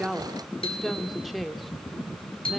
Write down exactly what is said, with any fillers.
gallop, the stones had changed.